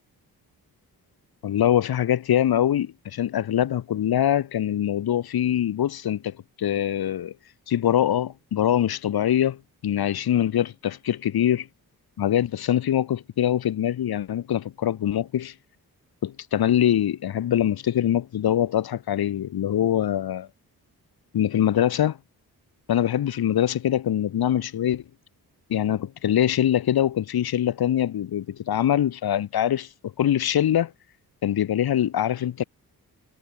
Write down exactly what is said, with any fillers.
والله هو في حاجات ياما قوي، عشان اغلبها كلها كان الموضوع فيه. بص انت كنت آه، في براءة براءة مش طبيعية، ان عايشين من غير تفكير كتير حاجات. بس انا في مواقف كتير قوي في دماغي، يعني انا ممكن افكرك بموقف كنت تملي احب لما افتكر الموقف دوت اضحك عليه. اللي هو ان في المدرسة، فانا بحب في المدرسة كده كنا بنعمل شوية. يعني انا كنت كان ليا شلة كده، وكان في شلة تانية ب- ب- بتتعمل. فانت عارف كل في شلة كان بيبقى ليها ال- عارف انت